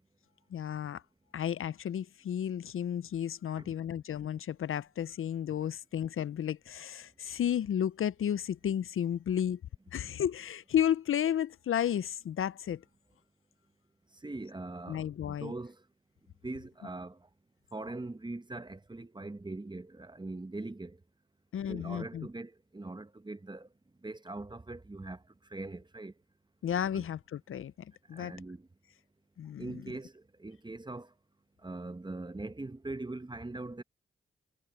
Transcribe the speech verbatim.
Yeah, I actually feel him. He's not even a German Shepherd. After seeing those things, I'll be like, see, look at you sitting simply. He will play with flies. That's it, See, uh, my boy. those these uh, foreign breeds are actually quite delicate. uh, I mean, delicate. In order Mm-hmm. to get in order to get the best out of it, you have to train it, right? Yeah, we have to train it. But And in mm, case in case of uh, the native breed, you will find out that